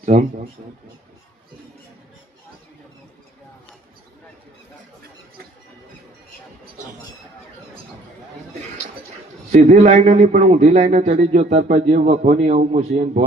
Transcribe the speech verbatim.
Some. સીધી line ની પણ ઊંધી લાઈન ચડી ગયો ત્યાર પછી જે વખો ની આવું મુશીન